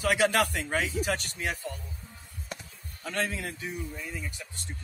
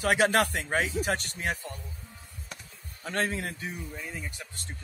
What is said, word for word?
So I got nothing, right? He touches me, I fall over. I'm not even gonna do anything except the stupid